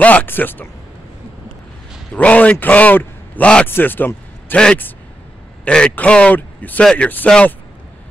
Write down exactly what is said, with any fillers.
lock system. The rolling code lock system takes a code you set yourself